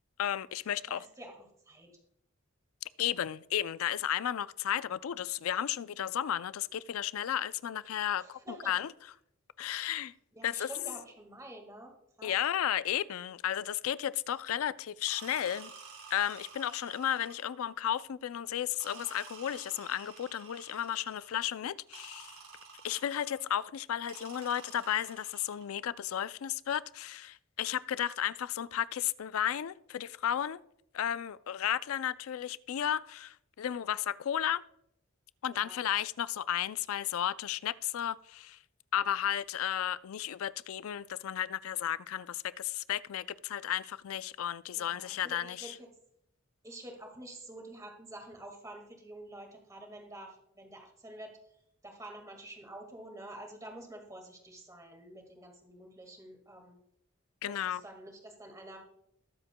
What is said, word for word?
Ähm, ich möchte auf Ist ja auch noch Zeit. eben, eben, da ist einmal noch Zeit, aber du, das, wir haben schon wieder Sommer, ne? Das geht wieder schneller, als man nachher gucken kann. Ja, Das stimmt, wir haben ist, schon Mai, ne? Krass. ja, eben. Also das geht jetzt doch relativ schnell. Ähm, ich bin auch schon immer, wenn ich irgendwo am Kaufen bin und sehe, es ist irgendwas Alkoholisches im Angebot, dann hole ich immer mal schon eine Flasche mit. Ich will halt jetzt auch nicht, weil halt junge Leute dabei sind, dass das so ein mega Besäufnis wird. Ich habe gedacht, einfach so ein paar Kisten Wein für die Frauen, ähm, Radler natürlich, Bier, Limo, Wasser, Cola und dann Ja. vielleicht noch so ein, zwei Sorte Schnäpse, aber halt äh, nicht übertrieben, dass man halt nachher sagen kann, was weg ist, ist weg. Mehr gibt's halt einfach nicht und die sollen sich Ja, ja nee, da ich würde nicht. jetzt, ich würde auch nicht so die harten Sachen auffahren für die jungen Leute, gerade wenn da, wenn der achtzehn wird, da fahren auch manche schon Auto, ne? Also da muss man vorsichtig sein mit den ganzen Jugendlichen. Ähm, nicht, dass Genau. dann, nicht, dass dann einer